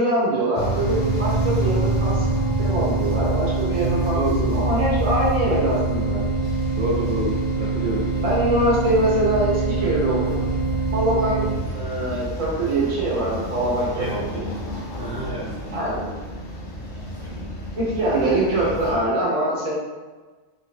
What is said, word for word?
Devam diyorlar. Başka bir yere pas devam diyorlar. Başka bir yere pas ama hepsi aynı yerde aslında. Doğru doğru. Katılıyorum. Ben üniversiteyi mesela Eskişehir'de okudum. Malabank e, tarafı diye bir şey var. Malabank yapıyor. Yani. Üçgenleri köfte hali ama sen